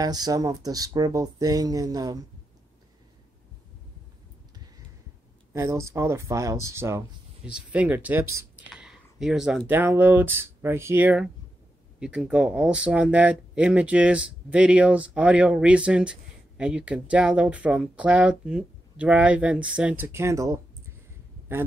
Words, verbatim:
some of the scribble thing and um, and those other files. So here's fingertips. Here's on downloads right here. You can go also on that, images, videos, audio, recent, and you can download from Cloud Drive and send to Kindle.